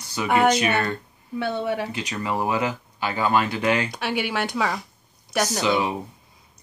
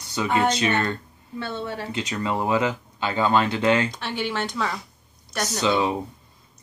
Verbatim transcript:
So get uh, yeah. your... Meloetta. Get your Meloetta. I got mine today. I'm getting mine tomorrow. Definitely. So...